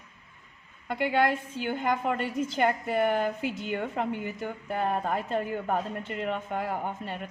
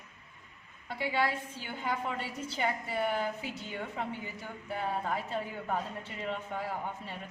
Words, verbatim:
Okay guys, you have already checked the video from YouTube that I tell you about the material of, uh, of